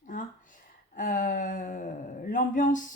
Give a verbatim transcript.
Hein. Euh, l'ambiance